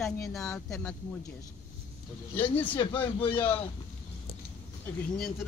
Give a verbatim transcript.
Pytanie na temat młodzieży. Ja nic nie powiem, bo ja jakoś nie interesuję.